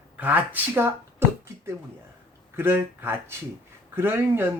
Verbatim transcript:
가치가 없기 때문이야. 그럴 가치, 그럴 연